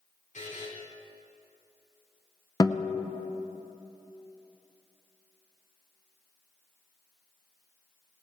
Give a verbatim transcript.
(no speech)